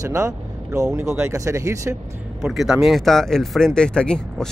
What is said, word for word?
hacer nada, lo único que hay que hacer es irse, porque también está el frente este aquí, o sea,